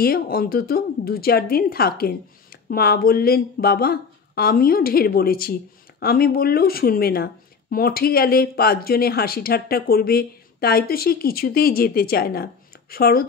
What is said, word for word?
গিয়ে অন্তত দু চার দিন থাকেন। মা বললেন, বাবা আমিও ঢের বলেছি, আমি বললেও শুনবে না। মঠে গেলে পাঁচজনে হাসি ঠাট্টা করবে, তাই তো সে কিছুতেই যেতে চায় না। শরৎ